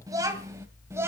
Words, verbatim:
Yes. Yes.